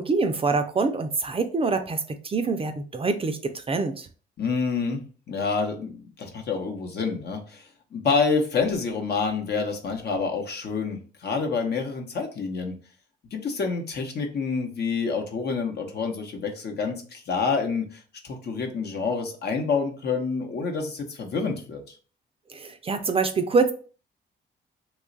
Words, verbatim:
Technologie im Vordergrund und Zeiten oder Perspektiven werden deutlich getrennt. Mhm. Ja, das macht ja auch irgendwo Sinn, ne? Bei Fantasy-Romanen wäre das manchmal aber auch schön, gerade bei mehreren Zeitlinien. Gibt es denn Techniken, wie Autorinnen und Autoren solche Wechsel ganz klar in strukturierten Genres einbauen können, ohne dass es jetzt verwirrend wird? Ja, zum Beispiel kurz